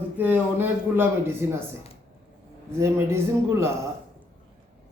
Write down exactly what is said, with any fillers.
অনেকগুলা মেডিসিন আছে যে মেডিসিনগুলা